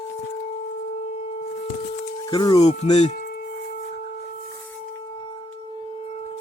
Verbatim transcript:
Крупный.